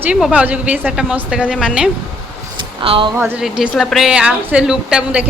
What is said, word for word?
जी मो भाउज को भी सार्टा मस्त देखा माने भाउज रेडी होगा से लुकटा मुझे देखे